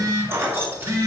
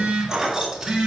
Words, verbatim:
(no speech)